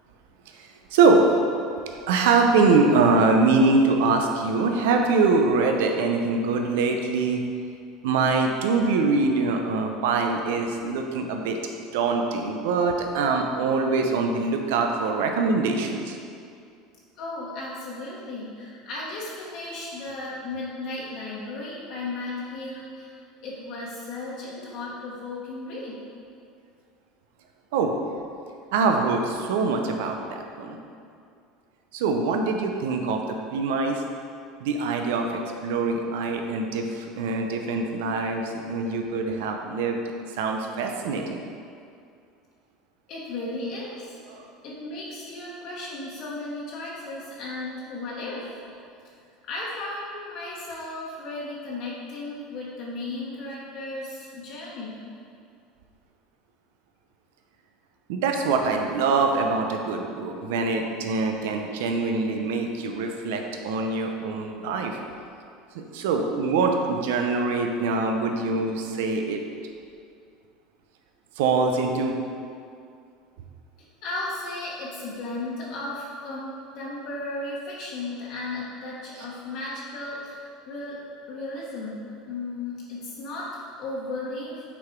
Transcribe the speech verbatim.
So, I have been uh, meaning to ask you, have you read anything good lately? My to be read uh, pile is looking a bit daunting, but I'm always on the lookout for recommendations. Oh, absolutely. I just finished The Midnight Library by Matt Haig. It was such a thought provoking read. Oh, I've heard so much about that one. So, what did you think of the premise? The idea of exploring I- uh, diff- uh, different lives you could have lived sounds fascinating. It really is. It makes you question so many choices and what if. I found myself really connecting with the main character's journey. That's what I love about a good book, when it uh, can genuinely make you reflect on your own life. So, so what genre uh, would you say it falls into? I'll say it's a blend of contemporary fiction and a touch of magical real- realism. Mm, it's not overly